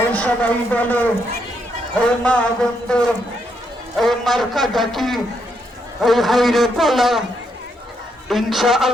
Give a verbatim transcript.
সবাই বলে ওই মা বন্ধুর ওই মার্কা ডাকি ওই হাইরে পালা ইনশাআল্লাহ।